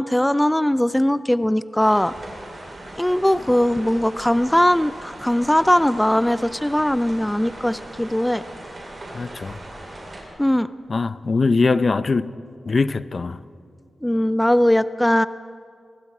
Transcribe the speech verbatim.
대화 나누면서 생각해보니까 행복은 뭔가 감사한, 감사하다는 마음에서 출발하는 게 아닐까 싶기도 해. 그렇죠. 응, 아, 오늘 이야기 아주 유익했다. 음, 나도 약간